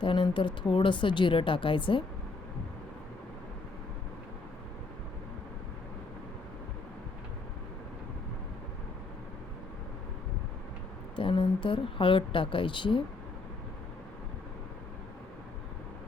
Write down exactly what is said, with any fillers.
त्यानंतर थोडंसं जिरं टाकायचं आहे. त्यानंतर हळद टाकायची.